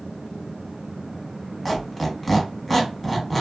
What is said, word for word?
(no speech)